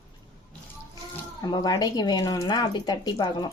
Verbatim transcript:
நம்ம வடைக்கு வேணும்னா அப்படி தட்டி பார்க்கணும்.